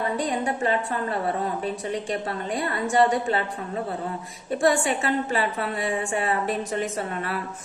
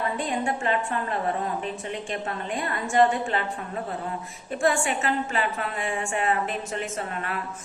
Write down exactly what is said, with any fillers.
வந்து எந்த பிளாட்ஃபார்ம்ல வரும் அப்படின்னு சொல்லி கேட்பாங்க இல்லையா, அஞ்சாவது பிளாட்ஃபார்ம்ல வரும். இப்போ செகண்ட் பிளாட்ஃபார்ம் அப்படின்னு சொல்லி சொல்லணும்.